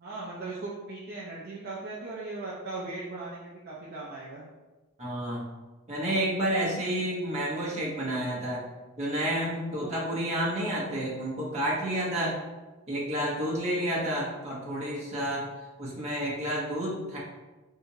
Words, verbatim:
हाँ मतलब इसको पी के एनर्जी भी काफी आती है और ये आपका वेट बढ़ाने में भी काफी काम आएगा। हाँ, मैंने एक बार ऐसे ही मैंगो शेक बनाया था। जो नए तोतापुरी आम नहीं आते, उनको काट लिया था। एक गिलास दूध ले लिया था और थोड़ी सा उसमें एक गिलास दूध